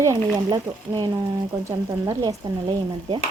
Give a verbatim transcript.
ఎండలో నేను కొంచెం తొందర లేస్తానులే ఈ మధ్య.